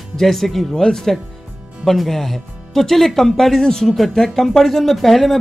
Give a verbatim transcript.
जैसे कि royal Stag बन गया है। तो चलिए कंपैरिजन शुरू करते हैं। कंपैरिजन में पहले मैं